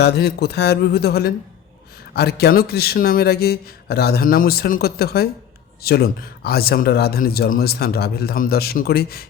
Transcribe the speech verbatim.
রাধে কোথায় আবির্ভূত হলেন আর কেন কৃষ্ণ নামের আগে রাধার নাম উচ্চারণ করতে হয়? চলুন আজ আমরা রাধানের জন্মস্থান রাভেল ধাম দর্শন করি